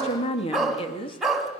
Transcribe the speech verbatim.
Germanium is